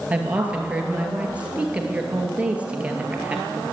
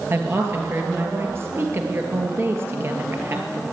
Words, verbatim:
I've often heard my wife speak of your old days together at Hackwood.